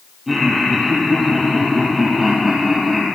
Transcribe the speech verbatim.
(no speech)